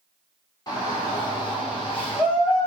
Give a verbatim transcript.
(no speech)